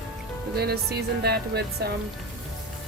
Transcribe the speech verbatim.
We're going to season that with some